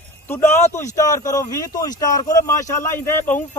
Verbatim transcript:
तुडा तू स्टार करो, वी तू स्टार करो, माशाल्लाह इंदे बहु